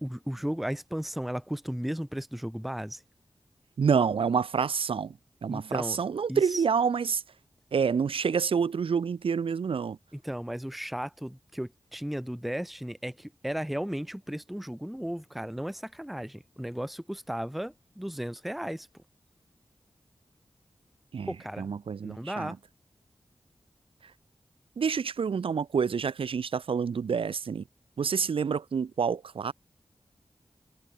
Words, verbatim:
o, o jogo, a expansão, ela custa o mesmo preço do jogo base? Não, é uma fração. É uma Então, fração não isso. trivial, mas é, não chega a ser outro jogo inteiro mesmo, não. Então, mas o chato que eu tinha do Destiny é que era realmente o preço de um jogo novo, cara. Não é sacanagem. O negócio custava duzentos reais, pô. Pô, É, é cara, uma coisa não muito dá. chata. Deixa eu te perguntar uma coisa, já que a gente tá falando do Destiny. Você se lembra com qual classe?